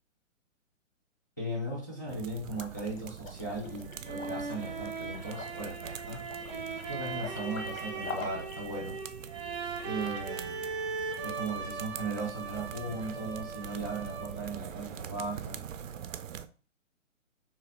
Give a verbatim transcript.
Eh, me gusta ese anime como crédito social y lo que hacen están puntos por efecto. Creo que es en la segunda o tercera temporada, está bueno. Eh, es como que si son generosos les da puntos, si no le abren la puerta en la calle trabajan.